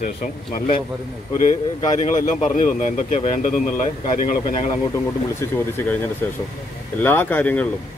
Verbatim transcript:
ശേഷം നല്ല ഒരു കാര്യങ്ങളെല്ലാം പറഞ്ഞു തന്നു, എന്തൊക്കെയാണ് വേണ്ടതെന്നുള്ള കാര്യങ്ങളൊക്കെ ഞങ്ങൾ അങ്ങോട്ടും ഇങ്ങോട്ടും വിളിച്ച് ചോദിച്ചു കഴിഞ്ഞതിന് ശേഷം എല്ലാ കാര്യങ്ങളിലും